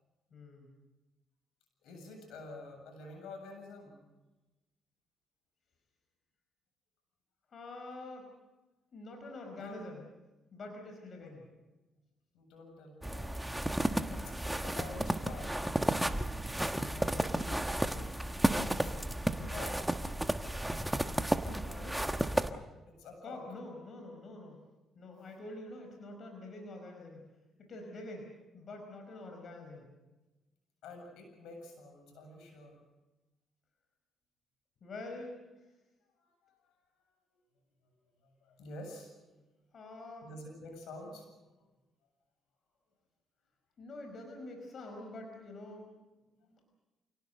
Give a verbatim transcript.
Hmm. Is it uh, a living organism? Uh, Not an organism, but it is living. Don't tell me. It's a Cock, cock. no, no, no, no, no. No, I told you, no, it's not a living organism. It is living, but not an organism. And it makes sounds. Are you sure? Well, Yes. uh, Does it make sounds? no, it doesn't make sound, but you know,